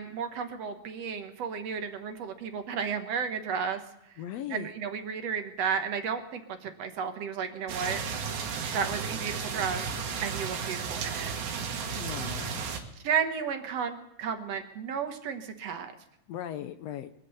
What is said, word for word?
more comfortable being fully nude in a room full of people than I am wearing a dress. And, Right. you know, we reiterated that, and I don't think much of myself, and he was like, "You know what? That was a beautiful dress, and you look beautiful in it." Wow. Genuine con compliment, no strings attached. Right, right.